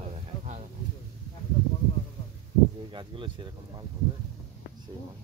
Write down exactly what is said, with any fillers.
গাছগুলো সেরকম মাল হবে সেই মাল